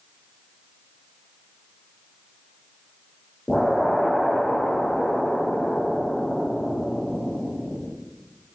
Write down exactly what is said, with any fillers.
(no speech)